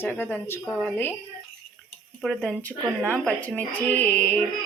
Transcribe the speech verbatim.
కచ్చాగా దంచుకోవాలి. ఇప్పుడు దంచుకున్న పచ్చిమిర్చి